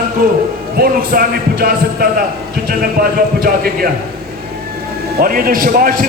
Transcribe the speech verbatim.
को वो नुकसान नहीं पहुंचा सकता था जो जनरल बाजवा पहुंचा के गया। और ये जो शबाज